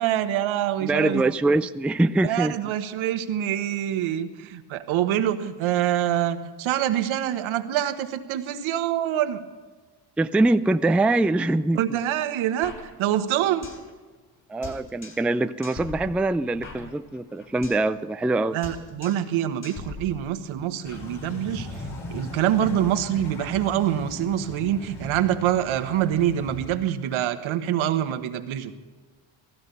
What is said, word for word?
يا لهوي بارد شبه وشوشني. بارد وشوشني. وبيقول له آه شلبي شلبي انا طلعت في التلفزيون. شفتني كنت هايل. قلت هايل ها خوفتهم. اه كان كان الاقتباسات، بحب انا الاقتباسات بتاعت الافلام دي قوي، بتبقى حلوه قوي. لا لا، بقول لك ايه، اما بيدخل اي ممثل مصري بيدبلج الكلام برضه المصري بيبقى حلو قوي. الممثلين المصريين يعني عندك بقى محمد هنيدي لما بيدبلج بيبقى كلام حلو قوي لما بيدبلجه.